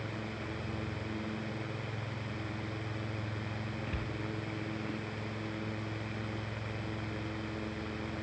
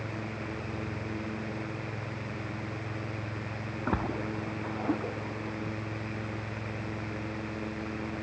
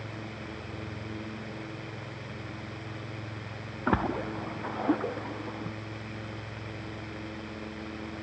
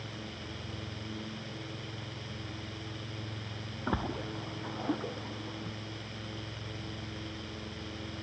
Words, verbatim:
(no speech)